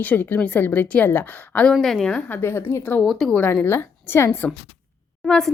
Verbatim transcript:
അനീഷ് ഒരിക്കലും ഒരു സെലിബ്രിറ്റി അല്ല. അതുകൊണ്ട് തന്നെയാണ് അദ്ദേഹത്തിന് ഇത്ര വോട്ട് കൂടാനുള്ള ചാൻസും.